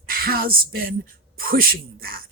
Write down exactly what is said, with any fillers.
has been pushing that.